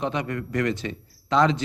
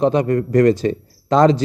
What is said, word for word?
কথা ভেবেছে। তার